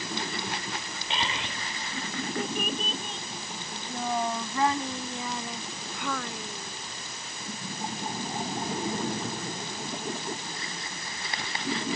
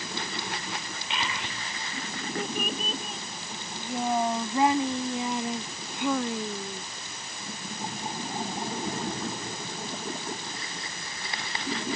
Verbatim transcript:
You're running out of time.